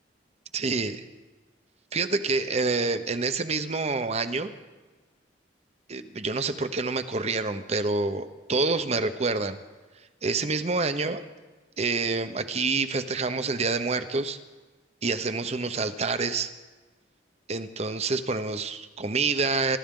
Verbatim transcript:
Sí. Fíjate que eh, en ese mismo año, eh, yo no sé por qué no me corrieron, pero todos me recuerdan. Ese mismo año, eh, aquí festejamos el Día de Muertos y hacemos unos altares. Entonces ponemos comida